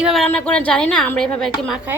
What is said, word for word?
কীভাবে রান্না করেন জানি না, আমরা এইভাবে আর কি মাখাই।